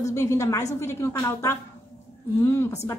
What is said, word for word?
Bem-vindo a mais um vídeo aqui no canal, tá? Hum, pra se bater